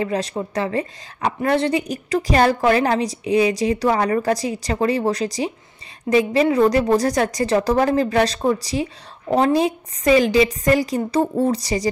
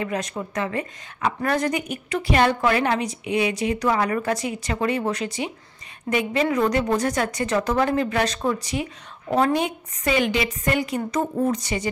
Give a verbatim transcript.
Brush করতে হবে। আপনারা যদি একটু খেয়াল করেন, আমি যেহেতু আলোর কাছে ইচ্ছা করেই বসেছি, দেখবেন রোদে বোঝা যাচ্ছে যতবার আমি ব্রাশ করছি অনেক সেল ডেড সেল কিন্তু উড়ছে।